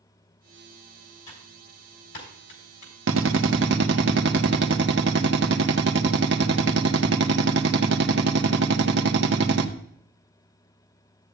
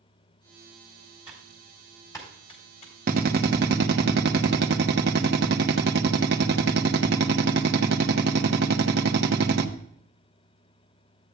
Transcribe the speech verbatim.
(no speech)